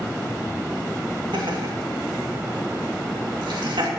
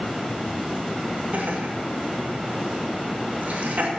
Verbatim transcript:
(no speech)